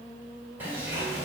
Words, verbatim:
(no speech)